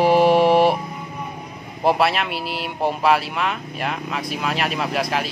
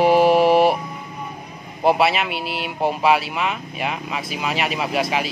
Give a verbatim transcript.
Pompanya minim pompa lima ya, maksimalnya lima belas kali.